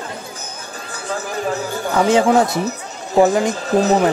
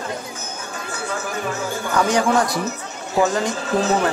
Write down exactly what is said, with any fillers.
আমি এখন আছি কল্যাণী কুম্ভ মেলা।